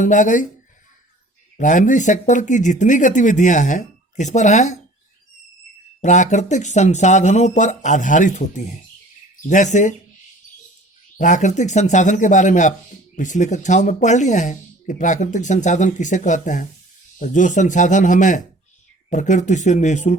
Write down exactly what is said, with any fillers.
में आ गई। Primary sector की जितनी गतिविधियां हैं किस पर हैं? प्राकृतिक संसाधनों पर आधारित होती हैं। जैसे प्राकृतिक संसाधन के बारे में आप पिछले कक्षाओं में पढ़ लिए हैं कि प्राकृतिक संसाधन किसे कहते हैं। तो जो संसाधन हमें प्रकृति से निःशुल्क